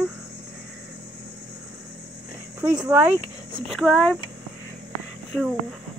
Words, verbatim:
Please like, subscribe if you